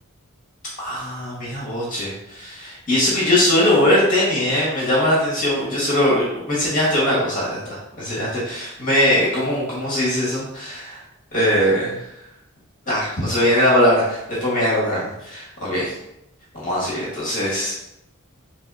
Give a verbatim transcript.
Ah, mira vos, che. Y eso que yo suelo ver tenis, ¿eh? Me llama la atención. Yo solo me enseñaste una cosa de esta. Me enseñaste. Me, ¿cómo, cómo se dice eso? Eh, ah, no se me viene la palabra. Después me voy a acordar. Ok, vamos a seguir. Entonces.